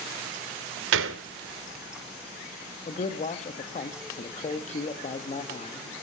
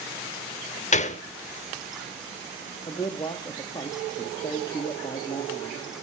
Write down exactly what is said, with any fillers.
A good wash of the face can save you a thousand of money.